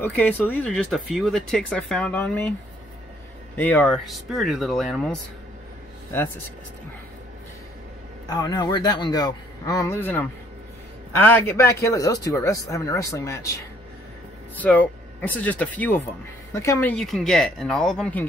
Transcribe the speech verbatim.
Okay, so these are just a few of the ticks I found on me. They are spirited little animals. That's disgusting. Oh no, where'd that one go? Oh, I'm losing them. Ah, get back here. Look, those two are having a wrestling match. So, this is just a few of them. Look how many you can get, and all of them can get